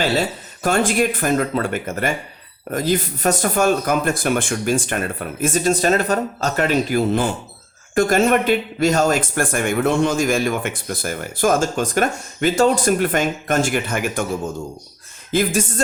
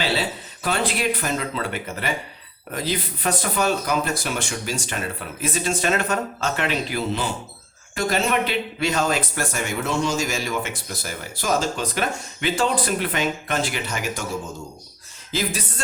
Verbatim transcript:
ಆಮೇಲೆ conjugate find out ಮಾಡಬೇಕಾದ್ರೆ if first of all complex number should be in standard form. Is it in standard form? According to you know. To convert it, we have x plus iy. We don't know the value of x plus iy. So, ಅದಕ್ಕೋಸ್ಕರ without simplifying conjugate ಹಾಗೆ ತಗೋಬಹುದು. If this is a